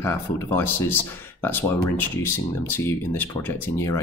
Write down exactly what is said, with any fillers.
powerful devices. That's why we're introducing them to you in this project in year eight.